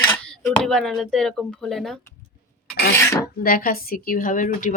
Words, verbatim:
রুটি বানালে তো এরকম ফোলে না। আচ্ছা দেখাচ্ছি কিভাবে রুটি